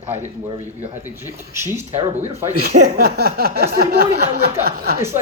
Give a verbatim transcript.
hide it and wherever you, you hide things. She, she's terrible. We had a fight yesterday morning. yesterday morning I wake up. It's like